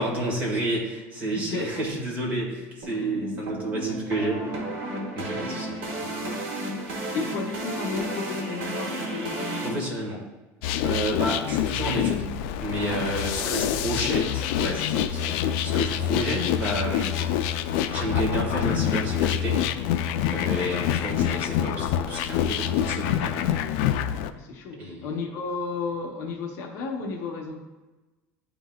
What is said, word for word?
Pardon, c'est vrai, c'est, je suis désolé, c'est, c'est un automatisme que j'ai. Donc, il n'y a pas de souci. Et toi, professionnellement, euh, bah, je suis toujours en études, mais euh, projet, ouais, ce projet, bah, j'aimerais bien faire de la cybersécurité. Et en fait, c'est comme ça. C'est chaud. Au niveau, au niveau serveur ou au niveau réseau?